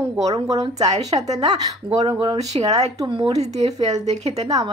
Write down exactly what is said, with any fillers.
গরম গরম চায়ের সাথে না গরম গরম সিঙ্গাড়া একটু মরিচ দিয়ে পেঁয়াজ দিয়ে খেতে না আমার